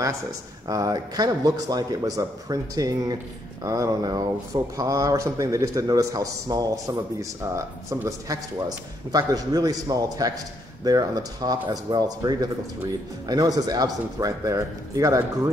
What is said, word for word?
glasses. Uh, it kind of looks like it was a printing, I don't know, faux pas or something. They just didn't notice how small some of these, uh, some of this text was. In fact, there's really small text there on the top as well. It's very difficult to read. I know it says absinthe right there. You got a green